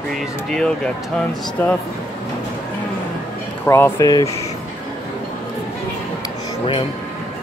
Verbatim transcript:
Reason deal, got tons of stuff. Crawfish, shrimp,